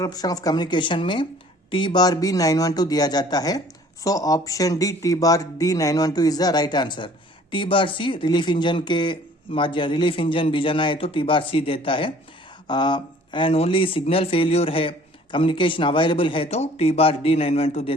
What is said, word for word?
Option of communication में T bar B nine one two दिया जाता है। So option D T bar D nine one two is the right answer. T bar C relief engine के माध्यम relief engine भिजाना है तो T bar सी देता है, एंड ओनली सिग्नल फेल्यूर है, कम्युनिकेशन अवेलेबल है तो T bar D nine one two देता है।